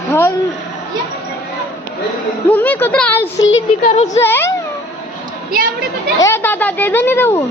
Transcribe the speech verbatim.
mummy कुत्रा असली दिखा रहा है ये दादा दे दे नहीं दो